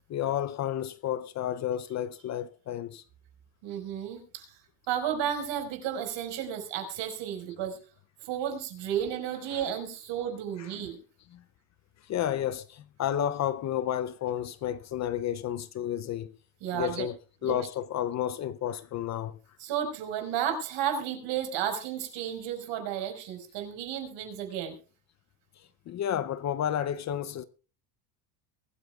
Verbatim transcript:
We all hunt for chargers like lifelines. Mm-hmm. Power banks have become essential as accessories because phones drain energy and so do we. Yeah, yes. I love how mobile phones makes navigations too easy. Yeah, Getting get, get lost of almost impossible now. so true. And maps have replaced asking strangers for directions. Convenience wins again. Yeah, but mobile addictions is